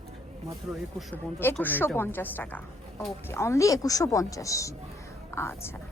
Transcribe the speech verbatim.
মাত্র একুশশো পঞ্চাশ টাকা। ওকে, অনলি একুশশো পঞ্চাশ। আচ্ছা,